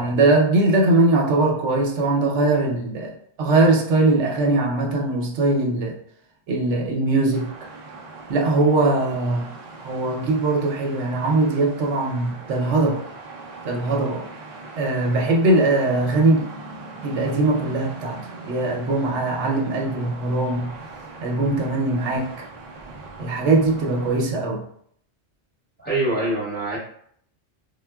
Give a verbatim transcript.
ده الجيل ده كمان يعتبر كويس طبعا، ده غير ال... غير ستايل الأغاني عامة وستايل ال... ال... الميوزك. لا هو هو جيل برضه حلو يعني. عمرو دياب طبعا ده الهضبة، ده الهضبة. أه بحب الأغاني القديمة كلها بتاعته، يا ألبوم ع- علم قلبي الغرام، ألبوم تملي معاك، الحاجات دي بتبقى كويسة أوي. ايوه ايوه انا